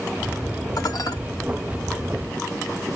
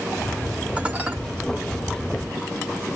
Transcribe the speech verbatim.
(no speech)